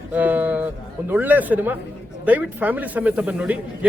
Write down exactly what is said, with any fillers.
ಒಂದು ಒಳ್ಳೆ ಸಿನಿಮಾ, ದಯವಿಟ್ಟು ಫ್ಯಾಮಿಲಿ ಸಮೇತ ಬಂದು ನೋಡಿ.